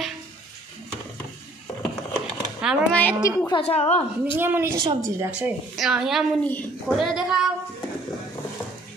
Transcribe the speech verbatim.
हाम्रोमा यति कुखुरा छ हो यहाँ मुनि चाहिँ सब्जी राख्छ है यहाँ मुनि खोलेर देखाऊ